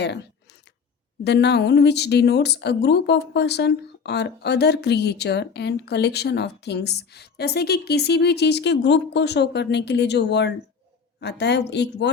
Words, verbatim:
The noun which denotes a group of person और other creature and collection of things, जैसे कि किसी भी चीज़ के ग्रुप को शो करने के लिए जो वर्ड आता है, एक वर्ड